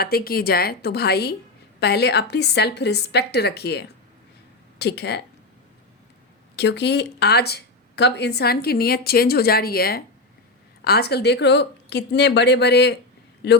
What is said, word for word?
बातें की जाए तो भाई पहले अपनी सेल्फ रिस्पेक्ट रखिए, ठीक है, क्योंकि आज कब इंसान की नीयत चेंज हो जा रही है। आजकल देख रहे हो कितने बड़े बड़े लोग